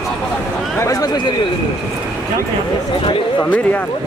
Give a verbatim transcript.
बस बस बस समीर यार